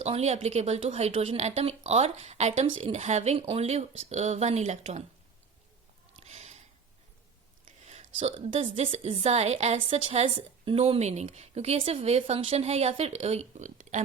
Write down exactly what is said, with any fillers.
only applicable to hydrogen atom or atoms in having only uh, one electron. So this this xi as such has no meaning, क्योंकि ये सिर्फ wave function है या फिर